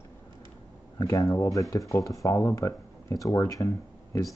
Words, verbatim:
Again, a little bit difficult to follow, but its origin is